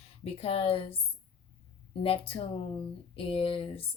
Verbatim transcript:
because Neptune is